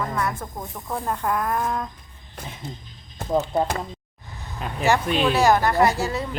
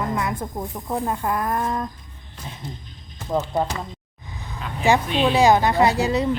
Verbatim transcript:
หมานสุกูสุกคนนะคะบอกกับน้ำจับคู่แล้วนะคะอย่าลืม